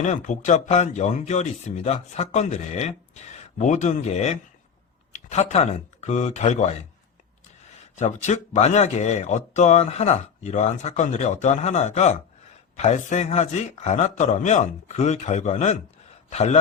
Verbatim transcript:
는 복잡한 연결이 있습니다. 사건들의 모든 게 탓하는 그 결과에, 자, 즉 만약에 어떠한 하나, 이러한 사건들의 어떠한 하나가 발생하지 않았더라면 그 결과는 달라